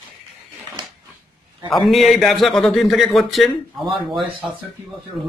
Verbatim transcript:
আপনি এই ব্যবসা কতদিন থেকে করছেন? আমার বয়স সাতষট্টি বছর।